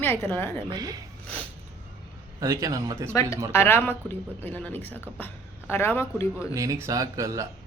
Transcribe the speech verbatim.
ಆಯ್ತಲ್ಲ ಆಮೇಲೆ ಅದಕ್ಕೆ ನಾನು ಮತ್ತೆ ಬಟ್ ಆರಾಮಾಗಿ ಕುಡಿಬೋದು. ಇಲ್ಲ ನನಗೆ ಸಾಕಪ್ಪ, ಆರಾಮಾಗಿ ಕುಡಿಬೋದು. ನಿನಗೆ ಸಾಕಲ್ಲ,